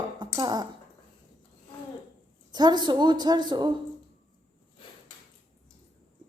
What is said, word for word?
아까 잘했어. 오 잘했어. 오.